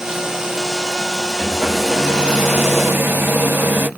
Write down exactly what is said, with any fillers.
(no speech)